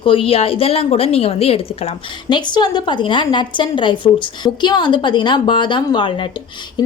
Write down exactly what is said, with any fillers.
கொய்யா இதெல்லாம் கூட நீங்கள் வந்து எடுத்துக்கலாம். நெக்ஸ்ட் வந்து பார்த்திங்கன்னா நட்ஸ் அண்ட் ட்ரை ஃப்ரூட்ஸ். முக்கியமாக வந்து பார்த்திங்கன்னா பாதாம், வால்நட்